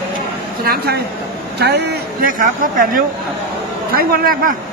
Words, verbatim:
สนามชัยใช้เลขาครบแปดริ้วใช้วันแรกป่ะ